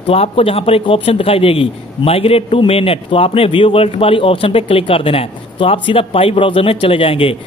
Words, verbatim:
तो आपको जहां पर एक ऑप्शन दिखाई देगी माइग्रेट टू मेन नेट, तो आपने व्यू वर्ल्ड वाली ऑप्शन पे क्लिक कर देना है। तो आप सीधा पाई ब्राउजर में चले जाएंगे।